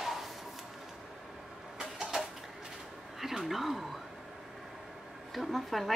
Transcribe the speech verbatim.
I don't know. Don't know if I like